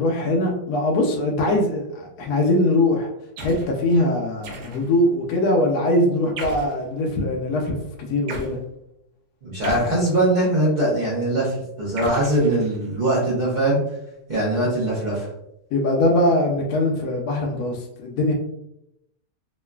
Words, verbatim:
روح هنا. لا بص انت عايز، احنا عايزين نروح حته فيها هدوء وكده، ولا عايز نروح بقى نلف نلفلف كتير وكده؟ مش عارف، حاسس بقى ان احنا نبدأ يعني نلفلف، بس انا حاسس ان الوقت ده فاهم، يعني وقت اللفلفة. يبقى ده بقى نتكلم في بحر متوسط الدنيا.